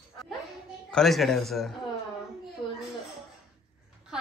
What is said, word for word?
college ಕಡೆ sir